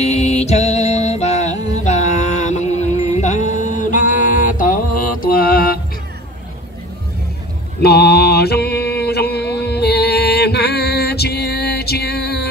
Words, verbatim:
chơ ba ba măng đó nó tổ tua nó rung rung na chia chia